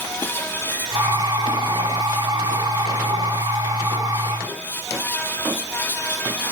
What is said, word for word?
(no speech)